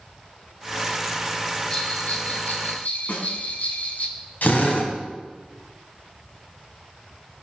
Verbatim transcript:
(no speech)